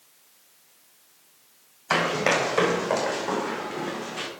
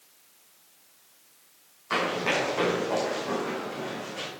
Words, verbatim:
(no speech)